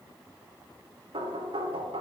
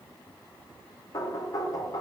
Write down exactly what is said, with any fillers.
(no speech)